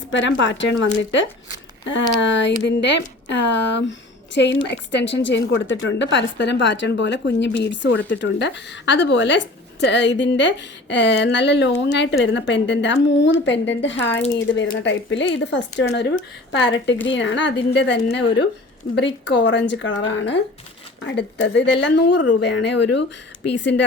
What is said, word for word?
പരസ്പരം പാറ്റേൺ വന്നിട്ട് ഇതിൻ്റെ ചെയിൻ എക്സ്റ്റൻഷൻ ചെയിൻ കൊടുത്തിട്ടുണ്ട്. പരസ്പരം പാറ്റേൺ പോലെ കുഞ്ഞ് ബീഡ്സ് കൊടുത്തിട്ടുണ്ട്. അതുപോലെ ഇതിൻ്റെ നല്ല ലോങ് ആയിട്ട് വരുന്ന പെൻഡൻറ്റ്, ആ മൂന്ന് പെൻഡൻറ്റ് ഹാങ് ചെയ്ത് വരുന്ന ടൈപ്പിൽ. ഇത് ഫസ്റ്റ് വൺ ഒരു പാരറ്റ് ഗ്രീൻ ആണ്, അതിൻ്റെ തന്നെ ഒരു ബ്രിക്ക് ഓറഞ്ച് കളറാണ് അടുത്തത്. ഇതെല്ലാം നൂറ് രൂപയാണ് ഒരു പീസിൻ്റെ